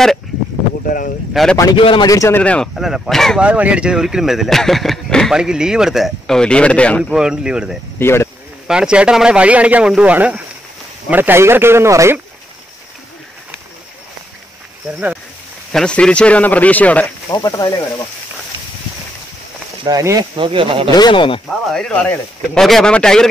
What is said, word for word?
രാവിലെ പണിക്ക് പോകാൻ മടി അടിച്ചു വന്നിരുന്നോ? അല്ല, പണിക്ക് പോകാൻ മടി അടിച്ചത് ഒരിക്കലും വരുന്നില്ല. പണിക്ക് ലീവ് എടുത്തേ. ഓ, ലീവ് എടുത്തതാണ്. ലീവ് എടുത്തേ ലീവ് എടുത്ത് അതാണ് ചേട്ടൻ നമ്മളെ വഴി കാണിക്കാൻ കൊണ്ടുപോവാണ്. നമ്മുടെ ടൈഗർ കേവ് എന്ന് പറയും. ചേട്ടൻ തിരിച്ചു വരുമെന്ന പ്രതീക്ഷയോടെ ഓക്കെ. അപ്പൊ ടൈഗർ